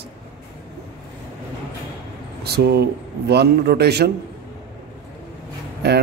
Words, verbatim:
So one rotation